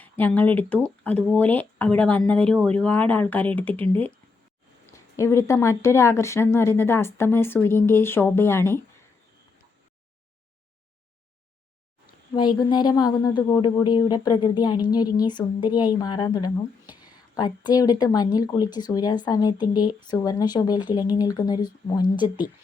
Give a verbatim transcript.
ഞങ്ങളെടുത്തു. അതുപോലെ അവിടെ വന്നവരും ഒരുപാട് ആൾക്കാർ എടുത്തിട്ടുണ്ട്. ഇവിടുത്തെ മറ്റൊരു ആകർഷണം എന്ന് പറയുന്നത് അസ്തമയ സൂര്യൻ്റെ ശോഭയാണ്. വൈകുന്നേരമാകുന്നതോടുകൂടി ഇവിടെ പ്രകൃതി അണിഞ്ഞൊരുങ്ങി സുന്ദരിയായി മാറാൻ തുടങ്ങും. പച്ചയെടുത്ത് മഞ്ഞിൽ കുളിച്ച് സൂര്യാസ്തമയത്തിൻ്റെ സുവർണ ശോഭയിൽ തിളങ്ങി നിൽക്കുന്ന ഒരു മൊഞ്ചത്തി